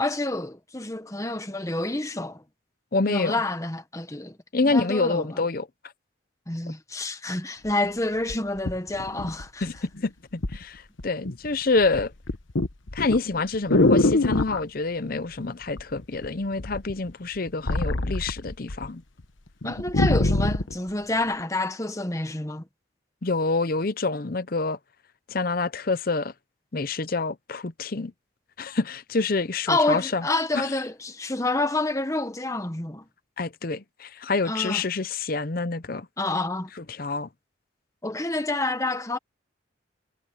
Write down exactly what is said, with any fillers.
而且有就是可能有什么留一手，那种我们也有，辣的还啊，对对对，应该你们有的我们都有。哎呦，来自瑞士们的骄傲。对，就是看你喜欢吃什么。如果西餐的话，我觉得也没有什么太特别的，因为它毕竟不是一个很有历史的地方。那那它有什么怎么说加拿大特色美食吗？有有一种那个加拿大特色美食叫 poutine，就是薯哦，我条上，知啊，对对，薯条上放那个肉酱是吗？哎，对，还有芝士啊是咸的那个啊啊啊！薯条。我看见加拿大